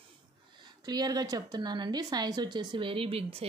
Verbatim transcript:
క్లియర్గా చెప్తున్నానండి. సైజ్ వచ్చేసి వెరీ బిగ్ సైజ్.